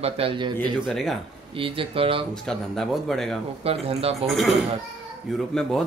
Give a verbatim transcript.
बताया जाए ये जो करेगा ये जो करो उसका धंधा बहुत बढ़ेगा, उसका धंधा बहुत बढ़ेगा। यूरोप में बहुत